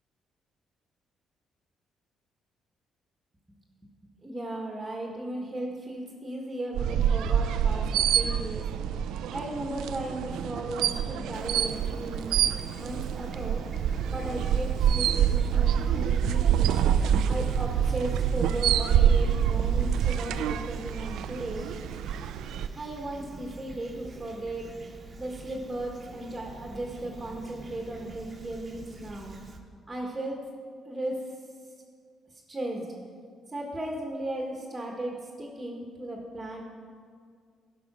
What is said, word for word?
Yeah, right. Even health feels easier when I forgot past failures. I remember trying a short diet a few months ago, but I kept slipping and repeating. I obsessed over what I ate wrong instead of focusing on today. I once decided to forget the slippers and ju- just to concentrate on healthier meals now. I felt res- stressed. Surprisingly, I started sticking to the plan